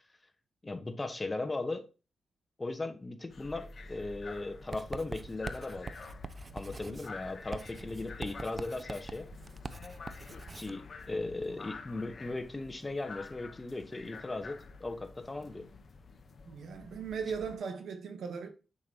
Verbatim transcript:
Ya bu tarz şeylere bağlı. O yüzden bir tık bunlar e, tarafların vekillerine de bağlı. Anlatabildim mi ya? Taraf vekili girip de itiraz ederse her şeye ki e, mü, müvekkilin işine gelmiyorsun. Müvekkil diyor ki itiraz et. Avukat da tamam diyor. Yani ben medyadan takip ettiğim kadarıyla